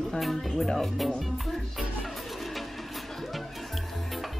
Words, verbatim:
and without bowl.